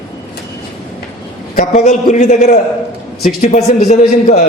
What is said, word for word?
కప్పగల్ కురిడి దగ్గర sixty percent reservation